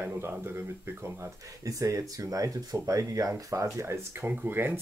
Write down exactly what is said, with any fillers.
ein oder andere mitbekommen hat, ist er jetzt United vorbeigegangen, quasi als Konkurrenz